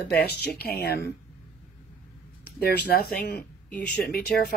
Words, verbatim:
the best you can. There's nothing, you shouldn't be terrified